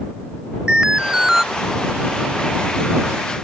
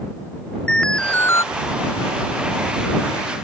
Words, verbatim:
(no speech)